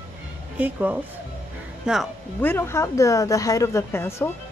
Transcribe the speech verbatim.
equals. Now we don't have the, the height of the pencil,